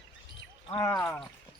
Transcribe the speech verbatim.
Ah.